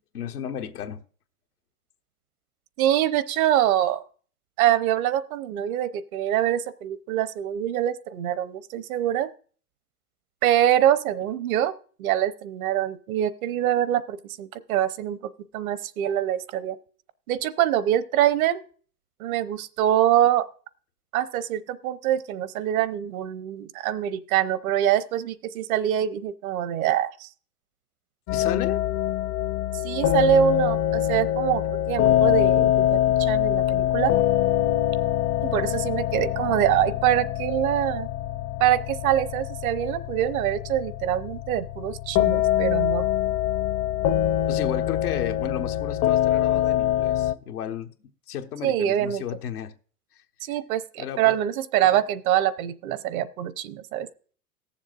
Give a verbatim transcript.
No es un americano. Sí, de hecho, había hablado con mi novio de que quería ir a ver esa película, según yo ya la estrenaron, no estoy segura, pero según yo ya la estrenaron y he querido verla porque siento que va a ser un poquito más fiel a la historia. De hecho, cuando vi el tráiler, me gustó hasta cierto punto de que no saliera ningún americano, pero ya después vi que sí salía y dije como de, ah, ¿Y sale? sí sale uno, o sea, como creo que amigo de, de Jackie Chan en la película, y por eso sí me quedé como de, ay, ¿para qué la, para qué sale? ¿Sabes? O sea, bien la pudieron haber hecho de literalmente de puros chinos, pero no. Pues igual creo que, bueno, lo más seguro es que va a estar grabada en inglés. Igual cierto Sí, americanismo sí va a obviamente. tener. Sí, pues, que- Pero pero al pues, menos esperaba que en toda la película sería puro chino, ¿sabes?